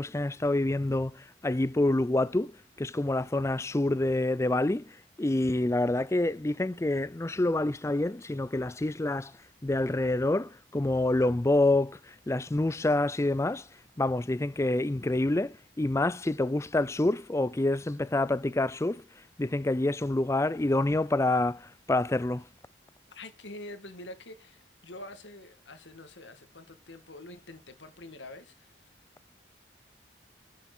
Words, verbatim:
que han estado viviendo allí por Uluwatu, que es como la zona sur de, de Bali, y la verdad que dicen que no solo Bali está bien, sino que las islas de alrededor, como Lombok, las Nusas y demás, vamos, dicen que increíble, y más si te gusta el surf o quieres empezar a practicar surf, dicen que allí es un lugar idóneo para, para hacerlo. Ay, qué genial, pues mira que yo hace, hace no sé, hace cuánto tiempo lo intenté por primera vez.